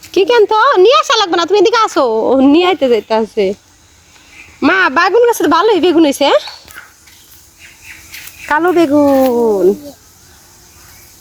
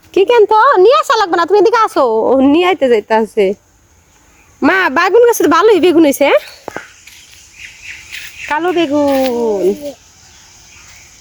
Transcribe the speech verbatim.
কি কেন তো নিয়ে আসা লাগবে না, তুমি এদিকে আসো, নিয়ে আইতে যাইতে আছে। মা বেগুন গাছের ভালোই বেগুন হয়েছে, কালো বেগুন